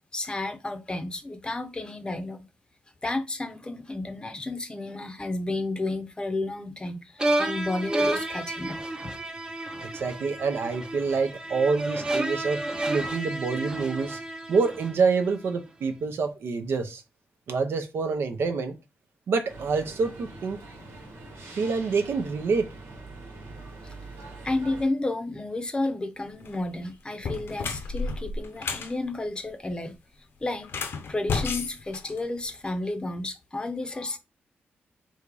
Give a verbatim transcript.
sad or tense without any dialogue. That's something international cinema has been doing for a long time, and Bollywood is catching up. Exactly, and I feel like all these changes are making the Bollywood movies more enjoyable for the peoples of ages, not just for an entertainment, but also to think, feel, and they can relate. And even though movies are becoming modern, I feel they are still keeping the Indian culture alive. Like traditions, festivals, family bonds, all these are